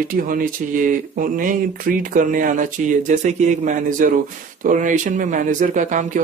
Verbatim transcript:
होनी चाहिए, उन्हें ट्रीट करने आना चाहिए। जैसे कि एक मैनेजर हो तो ऑर्गेनाइजेशन में मैनेजर का काम क्या